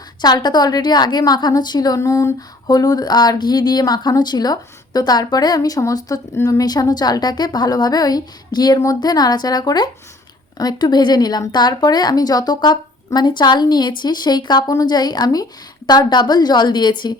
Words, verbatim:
চালটা তো অলরেডি আগে মাখানো ছিল, নুন হলুদ আর ঘি দিয়ে মাখানো ছিল। তো তারপরে আমি সমস্ত মেশানো চালটাকে ভালোভাবে ওই ঘিয়ের মধ্যে নাড়াচাড়া করে একটু ভেজে নিলাম। তারপরে আমি যত কাপ মানে চাল নিয়েছি সেই কাপ অনুযায়ী আমি তার ডাবল জল দিয়েছি।